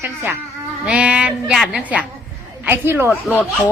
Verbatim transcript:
จังเสียแมนญาติจังเสียไอ้ที่โหลดโหลดโผ